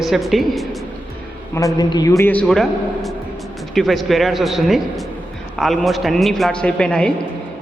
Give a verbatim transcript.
SFT మనకు దీనికి UDS కూడా ఫిఫ్టీ ఫైవ్ స్క్వేర్ యార్డ్స్ వస్తుంది. ఆల్మోస్ట్ అన్ని ఫ్లాట్స్ అయిపోయినాయి.